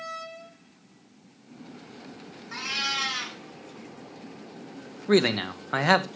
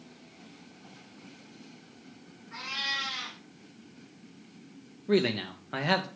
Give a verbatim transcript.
Really now, I have